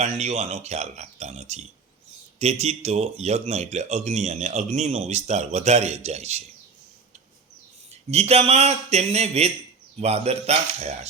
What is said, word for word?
પાંડ્યો આનો ખ્યાલ રાખતા નથી. તેથી તો યજ્ઞ એટલે અગ્નિ અને અગ્નિનો વિસ્તાર વધારે જાય છે. ગીતામાં તેમને વેદ વાદરતા થયા